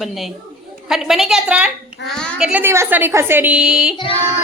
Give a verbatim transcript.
બંને બની ગયા ત્રણ કેટલા દિવસ સડી ખસેડી